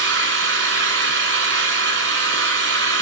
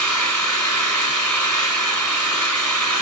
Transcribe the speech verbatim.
(no speech)